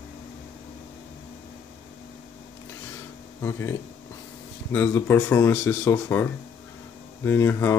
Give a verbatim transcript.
Okay, that's the performances so far. Then you have